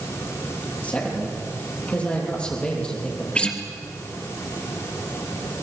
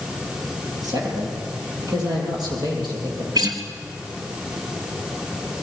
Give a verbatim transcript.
Secondly, because I am not so vain as to think that